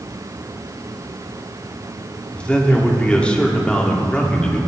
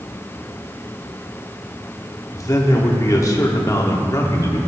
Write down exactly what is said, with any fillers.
Then there would be a certain amount of running to do.